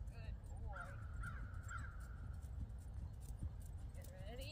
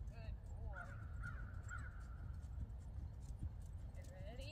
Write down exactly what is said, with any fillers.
Good boy. Get ready.